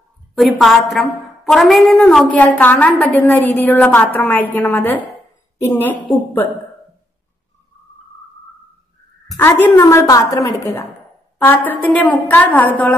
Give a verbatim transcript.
ഒരു പാത്രം പുറമേ നിന്ന് നോക്കിയാൽ കാണാൻ പറ്റുന്ന രീതിയിലുള്ള പാത്രമായിരിക്കണം അത്. പിന്നെ ഉപ്പ്. ആദ്യം നമ്മൾ പാത്രം എടുക്കുക. പാത്രത്തിന്റെ മുക്കാൽ ഭാഗത്തോളം